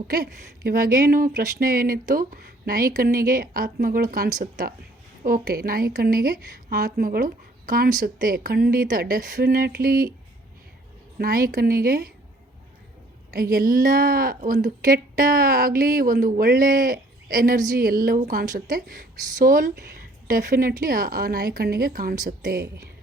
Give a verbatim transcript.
Okay, ಇವಾಗೇನು ಪ್ರಶ್ನೆ ಏನಿತ್ತು, ನಾಯಿ ಕಣ್ಣಿಗೆ ಆತ್ಮಗಳು ಕಾಣಿಸುತ್ತಾ? ಓಕೆ, ನಾಯಿ ಕಣ್ಣಿಗೆ ಆತ್ಮಗಳು ಕಾಣಿಸುತ್ತೆ, ಖಂಡಿತ, ಡೆಫಿನೆಟ್ಲಿ. ನಾಯಿ ಕಣ್ಣಿಗೆ ಎಲ್ಲ ಒಂದು ಕೆಟ್ಟ ಆಗಲಿ ಒಂದು ಒಳ್ಳೆ ಎನರ್ಜಿ ಎಲ್ಲವೂ ಕಾಣಿಸುತ್ತೆ. ಸೋಲ್ ಡೆಫಿನೆಟ್ಲಿ ಆ ನಾಯಿ ಕಣ್ಣಿಗೆ ಕಾಣಿಸುತ್ತೆ.